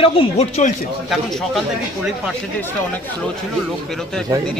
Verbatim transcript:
এরকম ভোট চলছে এখন সকাল থেকে পোলিং পার্সেন্টেজটা অনেক স্লো ছিল, লোক বেরোতে দেরি